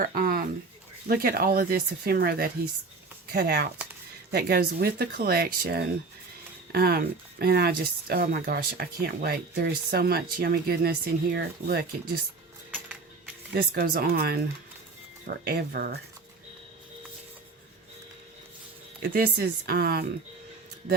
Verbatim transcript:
Um, look at all of this ephemera that he's cut out that goes with the collection. Um, and I just, oh my gosh, I can't wait. There is so much yummy goodness in here. Look, it just, this goes on forever. This is um,